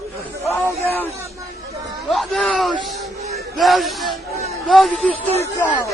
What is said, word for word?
Oh Deus! Oh Deus! Deus! Deus, destruição!